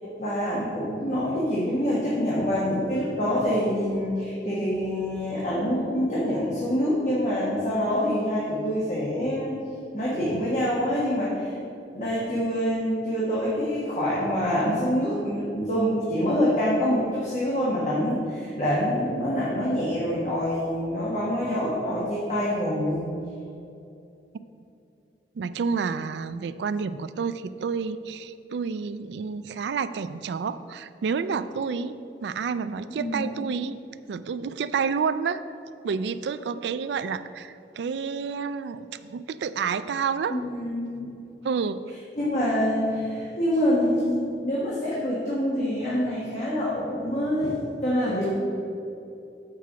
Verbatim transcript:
Và cũng nói cái chuyện giống như là chấp nhận và những cái lúc đó thì thì thì ảnh chấp nhận xuống nước, nhưng mà sau đó thì hai tụi tôi sẽ nói chuyện với nhau á, nhưng mà đa chưa chưa tới cái khoản mà ảnh xuống nước, ừm, tôi chỉ mới hơi căng có một chút xíu thôi mà ảnh là ảnh nói nặng nói nhẹ rồi đòi nói bóng nói gió, đòi chia tay rồi. Nói chung là về quan điểm của tôi thì tôi tôi khá là chảnh chó. Nếu là tôi ý, mà ai mà nói chia tay tôi ý, rồi tôi cũng chia tay luôn á. Bởi vì tôi có cái gọi là cái um, cái tự ái cao lắm. Ừm, Ừ, nhưng mà nhưng mà nếu mà xét về chung thì anh này khá là ổn á, cho nên là dù